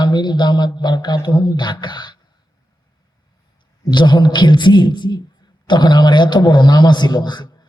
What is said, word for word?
কামিল দামাত বারাকাতুহুম ঢাকা। যখন খেলছি তখন আমার এত বড় নামা ছিল না,